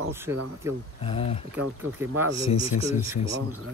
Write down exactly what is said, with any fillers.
Alceirão, aquele, ah. aquele, aquele queimado, sim, sim, sim, sim, sim.